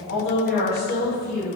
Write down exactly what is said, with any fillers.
although there are still a few